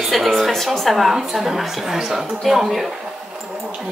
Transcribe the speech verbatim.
Cette expression, ça va, ça va marquer. Et en mieux.